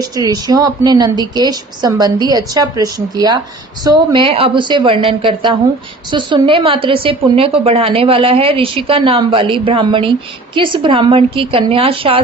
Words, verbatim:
ऋषियों अपने नंदिकेश संबंधी अच्छा प्रश्न किया, सो मैं अब उसे वर्णन करता हूँ। सो सुनने मात्र से पुण्य को बढ़ाने वाला है। ऋषि का नाम वाली ब्राह्मणी किस ब्राह्मण की कन्या शास्त्र